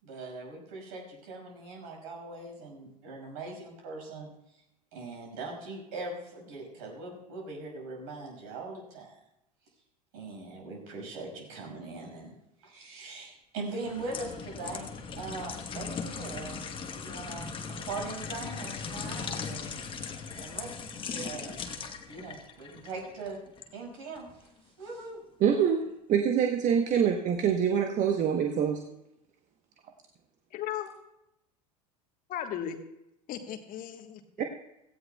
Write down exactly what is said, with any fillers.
But uh, we appreciate you coming in like always, and you're an amazing person. And don't you ever forget it, because we'll, we'll be here to remind you all the time. And we appreciate you coming in and and being with us today. Uh, thank you for uh, party tonight. And let's, uh, you know, we can take it to M Kim. Mm-hmm. Mm-hmm. We can take it to M Kim. And Kim, do you want to close? Or do you want me to close? You know, I'll do it.